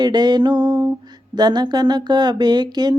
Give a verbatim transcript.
ಬೇಡೇನು ದನ ಕನಕ ಬೇಕೆಂದು